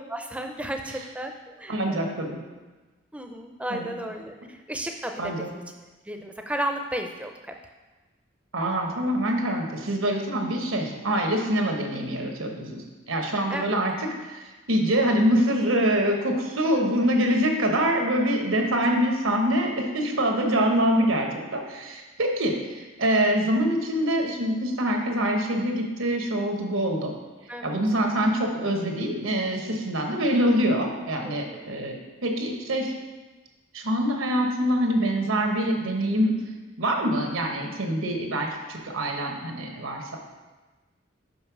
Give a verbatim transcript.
Bazen gerçekten. Ancak tabii. Hı hı. Aynen Evet. öyle. Işık da bir de bizim için etkiliydi. Mesela karanlıkta izliyorduk hep. A! Tamamen karanlıkta. Siz böyle tam bir şey, aile sinema deneyimi yaratıyordunuz. Yani şu anda böyle Evet. artık iyice, hani, mısır, eee, kokusu buruna gelecek kadar böyle bir detaylı bir sahne şu anda canlandı gerçekten. Peki, eee, zaman içinde şimdi, işte, herkes ayrı şehre gitti, şu oldu, bu oldu. Ya, bunu Evet. zaten çok özlediğin, eee, sesinden de belli oluyor. Hı Yani, hı. eee, peki, şey, şu anda hayatında, hani, benzer bir deneyim var mı? Yani kendi belki küçük ailen, hani, varsa.